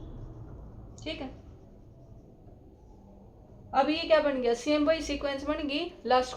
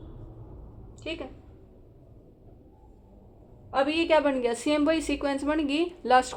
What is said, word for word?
ठीक है। अब ये क्या बन गया, सेम वही सीक्वेंस बन गई, लास्ट